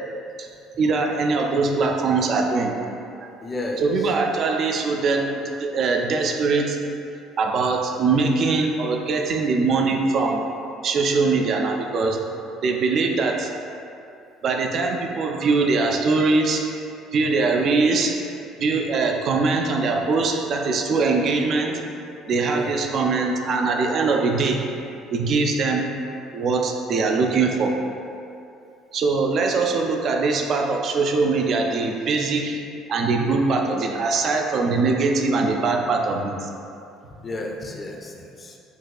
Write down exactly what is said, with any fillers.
either any of those platforms are doing. So people are Yes. actually so de- de- uh, desperate about making or getting the money from social media now because they believe that by the time people view their stories, view their reels, view uh, comment on their post, that is through engagement, they have this Yeah. comment, and at the end of the day, it gives them what they are looking for. So let's also look at this part of social media, the basic and the good part of it, aside from the negative and the bad part of it. Yes. Yes. Yes.